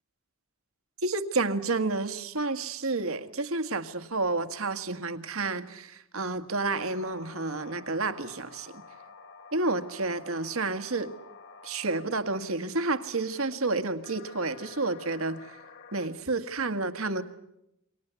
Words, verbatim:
其实讲真的，算是诶，就像小时候我超喜欢看呃哆啦 A 梦和那个蜡笔小新，因为我觉得虽然是学不到东西，可是它其实算是我一种寄托耶，就是我觉得每次看了他们。